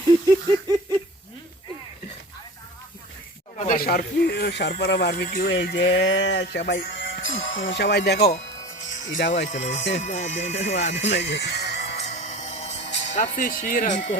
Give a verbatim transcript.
আমাদের সারপাড়া বারবিকিউ এই যে সবাই সবাই দেখো এটাও আইছিল